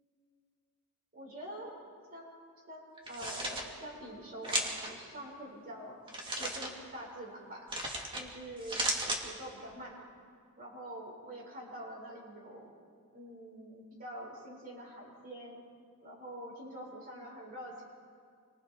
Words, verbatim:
我觉得相相呃相比手工，海上会比较接近大自然吧，就是节奏比较慢，然后我也看到了那里有嗯比较新鲜的海鲜，然后听说釜山人很热情，